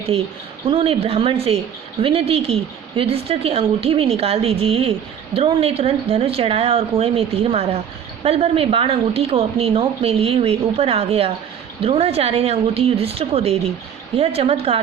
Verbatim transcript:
थे। उन्होंने ब्राह्मण से विनती की, युधिष्ठिर की अंगूठी भी निकाल दीजिए। द्रोण ने तुरंत धनुष चढ़ाया और कुएं में तीर मारा। पल भर में बाण अंगूठी को अपनी नोक में लिए हुए ऊपर आ गया। द्रोणाचार्य ने अंगूठी युधिष्ठिर को दे दी। यह चमत्कार